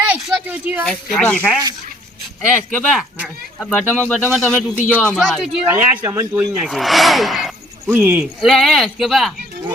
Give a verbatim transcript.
એ શું ચૂચ્યું આ દેખાય એ કે બા આ બટમાં બટમાં તમે તૂટી જવા માં અલ્યા ચમન તોડી નાખી ઉઈ લે એ કે બા